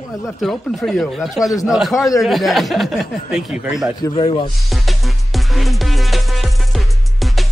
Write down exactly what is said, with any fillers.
I left it open for you. That's why there's no car there today. Thank you very much. You're very welcome.